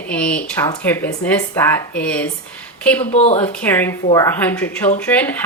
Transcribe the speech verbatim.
a childcare business that is capable of caring for one hundred children